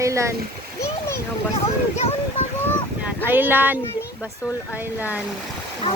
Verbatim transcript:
Island. Yung Basol. Yan, island. Basol Island.